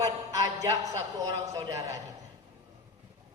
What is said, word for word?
ajak satu orang saudara kita.